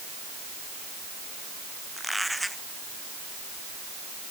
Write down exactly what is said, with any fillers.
(no speech)